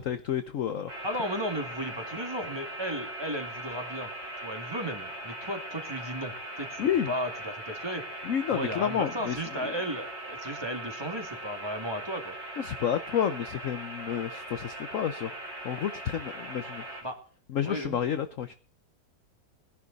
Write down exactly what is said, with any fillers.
avec toi et tout. Alors. Ah non, mais non, mais vous voyez pas tous les jours. Mais elle, elle, elle voudra bien. Tu vois, elle veut même. Mais toi, toi, tu lui dis non. Tu sais, tu oui. pas, tu l'as fait espérer. Oui, non, bon, mais clairement. C'est juste à elle. C'est juste à elle de changer. C'est pas vraiment à toi, quoi. Non, c'est pas à toi, mais c'est quand même. Euh, toi, ça se fait pas, ça. En gros, tu traînes. Imaginez. Bah, imaginez, ouais, je suis marié là, tranquille.